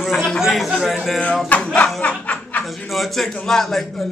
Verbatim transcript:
right now. Because, you know, it takes a lot like